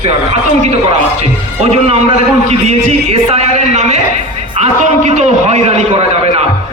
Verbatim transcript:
আতঙ্কিত করা হচ্ছে। ওই জন্য আমরা দেখুন কি দিয়েছি, এসআইআর এর নামে আতঙ্কিত হয়রানি করা যাবে না।